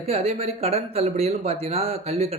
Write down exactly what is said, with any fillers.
இருக்கு. அதே மாரி கடன் தள்ளுபடிகளும் பார்த்தீங்கன்னா, கல்வி கடன்